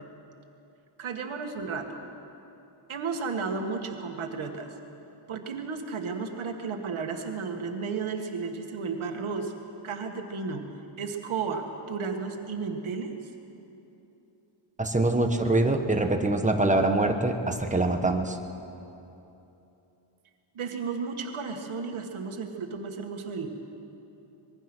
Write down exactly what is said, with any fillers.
Callémonos un rato. Hemos hablado mucho, compatriotas. ¿Por qué no nos callamos para que la palabra se madure en medio del silencio y se vuelva arroz, cajas de pino, escoba, duraznos y menteles? Hacemos mucho ruido y repetimos la palabra muerte hasta que la matamos. Decimos mucho corazón y gastamos el fruto más hermoso del